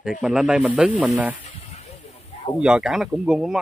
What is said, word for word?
thiệt mình lên đây mình đứng mình cũng dò cản nó cũng gung lắm á.